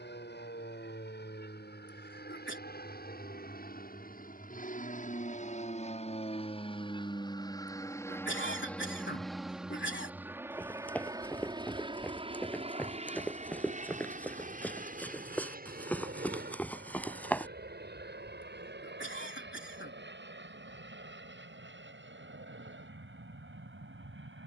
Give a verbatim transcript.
(no speech)